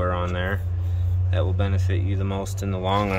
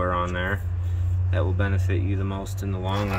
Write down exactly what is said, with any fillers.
on there that will benefit you the most in the long run.